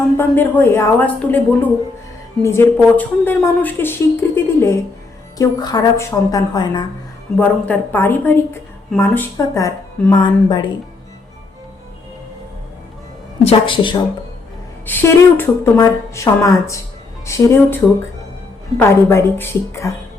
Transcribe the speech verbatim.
সন্তানদের হয়ে আওয়াজ তুলে বলুক, নিজের পছন্দের মানুষকে স্বীকৃতি দিলে কেউ খারাপ সন্তান হয় না, বরং তার পারিবারিক মানসিকতার মান বাড়ে। যাক সেসব, সেরে উঠুক তোমার সমাজ, সেরে উঠুক পারিবারিক শিক্ষা।